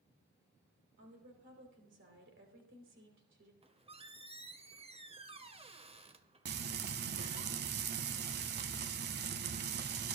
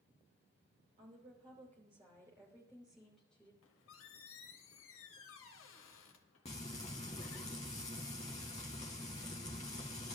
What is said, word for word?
On the Republican side, everything seemed to...